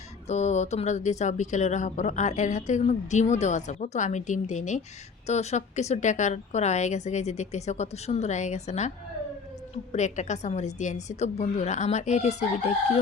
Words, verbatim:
তো তোমরা যদি চাও বিকেলে রাখা পড়ো। আর এর হাতে কোনো ডিমও দেওয়া যাবো, তো আমি ডিম দিই নি। তো সব কিছু ডেকোরেট করা হয়ে গেছে, এই যে দেখতেছো কত সুন্দর হয়ে গেছে না। উপরে একটা কাঁচামরিচ দিয়ে নিছি। তো বন্ধুরা আমার এই রেসিপিটা কি